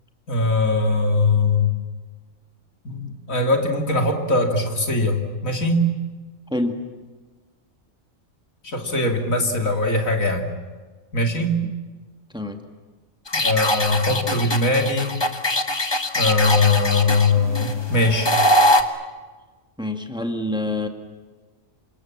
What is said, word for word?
آه... أنا دلوقتي ممكن أحط كشخصية، ماشي. حلو. شخصية بتمثل أو أي حاجة يعني. ماشي. تمام. آه، أحط في دماغي. آه... ماشي. ماشي. هل